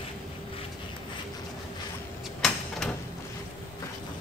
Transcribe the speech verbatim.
(no speech)